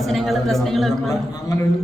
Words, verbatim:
പ്രശ്നങ്ങളും പ്രശ്നങ്ങളും ഒക്കെ